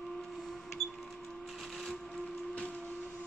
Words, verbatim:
(no speech)